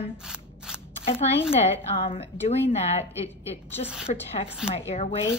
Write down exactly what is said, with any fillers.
I find that um, doing that, it, it just protects my airway.